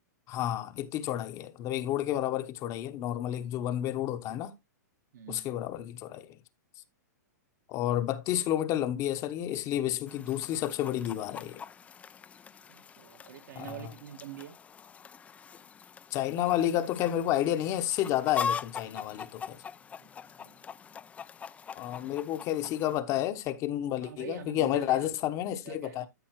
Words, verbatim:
हाँ इतनी चौड़ाई है, मतलब एक रोड के बराबर की चौड़ाई है, नॉर्मल एक जो वन वे रोड होता है ना, हम्म। उसके बराबर की चौड़ाई है। और बत्तीस किलोमीटर लंबी है सर ये, इसलिए विश्व की दूसरी सबसे बड़ी दीवार है ये। और ये चाइना वाली हाँ, कितनी लंबी है? चाइना वाली का तो खैर मेरे को आइडिया नहीं है, इससे ज्यादा है लेकिन चाइना वाली तो खैर अ, मेरे को खैर इसी का पता है, सेकंड वाली हाँ भाई का, क्योंकि हमारे राजस्थान में ना इसलिए पता है।